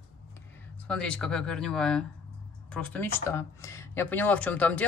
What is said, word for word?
Смотрите, какая корневая. Просто мечта. Я поняла, в чем там дело.